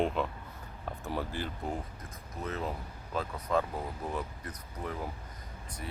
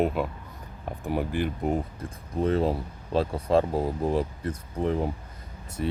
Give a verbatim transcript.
Довго автомобіль був під впливом, лакофарбовий був під впливом